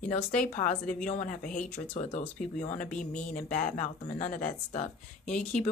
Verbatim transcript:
You know, stay positive. You don't want to have a hatred toward those people. You want to be mean and badmouth them and none of that stuff. You know, you keep it